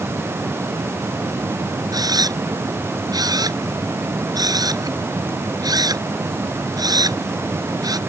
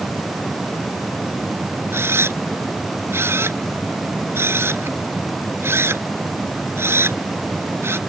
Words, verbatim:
(no speech)